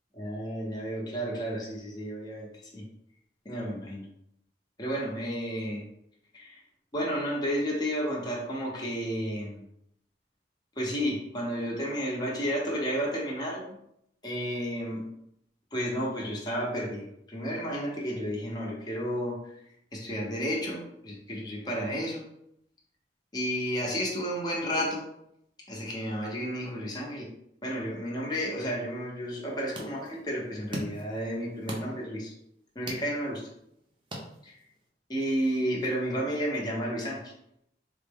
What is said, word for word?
Ah, ya veo, claro, claro, sí, sí, sí, obviamente, sí. Sí, no me imagino. Pero bueno, eh, bueno, no, entonces yo te iba a contar como que, pues sí, cuando yo terminé el bachillerato, ya iba a terminar, eh, pues no, pues yo estaba perdido. Primero imagínate que yo dije, no, yo quiero estudiar derecho, pues que yo soy para eso. Y así estuve un buen rato, hasta que mi mamá llegó y me dijo, Luis Ángel, bueno, yo, mi nombre, o sea, yo, yo aparezco como Ángel, pero pues en realidad eh, mi primer nombre es Luis. Lo único que a mí no me gusta. Y, pero mi familia me llama Luis Ángel.